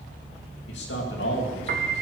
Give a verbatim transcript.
He stopped at all of these.